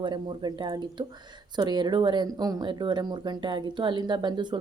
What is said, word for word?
ಎರಡೂವರೆ ಮೂರು ಗಂಟೆ ಆಗಿತ್ತು ಸಾರಿ ಎರಡೂವರೆ ಹ್ಞೂ ಎರಡೂವರೆ ಮೂರು ಗಂಟೆ ಆಗಿತ್ತು. ಅಲ್ಲಿಂದ ಬಂದು ಸ್ವಲ್ಪ